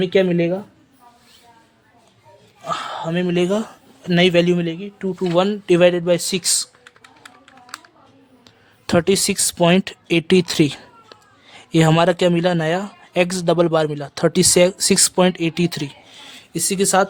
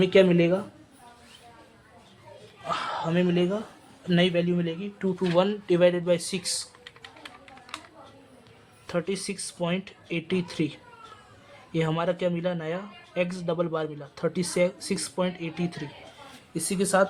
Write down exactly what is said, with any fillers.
हमें क्या मिलेगा, हमें मिलेगा नई वैल्यू मिलेगी to to one divided by six, thirty six point eighty three. ये हमारा क्या मिला, नया एक्स डबल बार मिला thirty six point eighty three. इसी के साथ